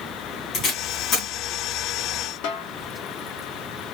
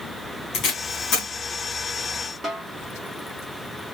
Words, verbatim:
(no speech)